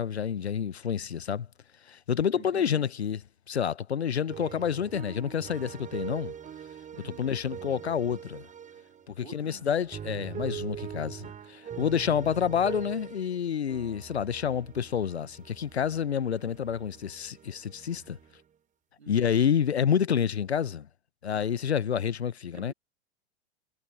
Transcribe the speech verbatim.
já, já influencia, sabe? Eu também tô planejando aqui, sei lá, tô planejando de colocar mais uma internet. Eu não quero sair dessa que eu tenho, não. Eu tô planejando colocar outra. Porque aqui na minha cidade, é, mais uma aqui em casa. Eu vou deixar uma para trabalho, né? E, sei lá, deixar uma pro pessoal usar, assim. Porque aqui em casa, minha mulher também trabalha com esteticista. E aí, é muita cliente aqui em casa. Aí você já viu a rede como é que fica, né?